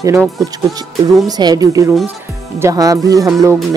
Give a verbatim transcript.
you know कुछ कुछ rooms है, ड्यूटी रूम्स, जहाँ भी हम लोग